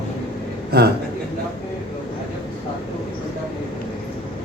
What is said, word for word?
हाँ